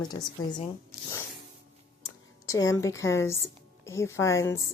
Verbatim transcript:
displeasing to him because he finds